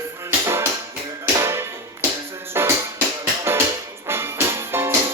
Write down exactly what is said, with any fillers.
(no speech)